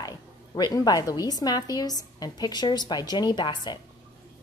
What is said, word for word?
Written by Louise Matthews and pictures by Jenny Bassett.